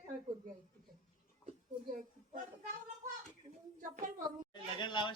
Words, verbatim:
काय पोरगी ऐकते काय पोरगी ऐकते चप्पल मारून लगन लावा